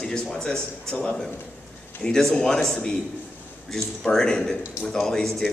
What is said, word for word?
He just wants us to love him. And he doesn't want us to be just burdened with all these different